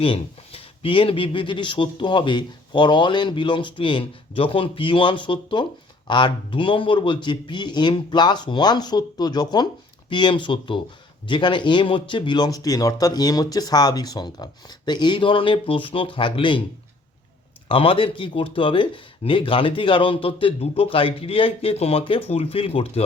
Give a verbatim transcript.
N P N বিবৃতিটি সত্য হবে for all N belongs to N যখন পি ওয়ান সত্য, আর দু নম্বর বলছে পি এম প্লাস ওয়ান সত্য যখন পি এম সত্য, যেখানে এম হচ্ছে বিলংস টু এন, অর্থাৎ এম হচ্ছে স্বাভাবিক সংখ্যা। তাই এই ধরনের প্রশ্ন থাকলেই আমাদের কি করতে হবে, নে গাণিতিক আরোহণ তত্ত্বের দুটো ক্রাইটেরিয়াকে তোমাকে ফুলফিল করতে হবে।